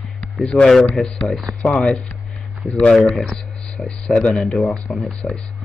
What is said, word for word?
This layer has size five, this layer has size seven, and the last one has size